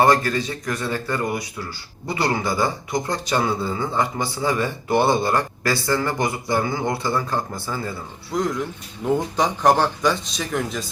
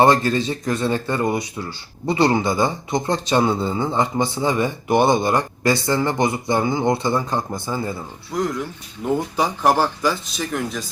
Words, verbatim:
hava girecek gözenekler oluşturur. Bu durumda da toprak canlılığının artmasına ve doğal olarak beslenme bozukluklarının ortadan kalkmasına neden olur. Bu ürün nohutta, kabakta çiçek öncesi